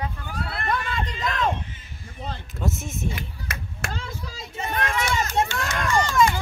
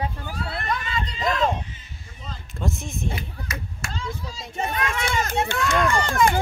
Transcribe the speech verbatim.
What's easy?